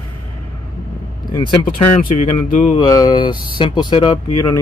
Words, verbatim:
In simple terms, if you're gonna do a simple setup, you don't need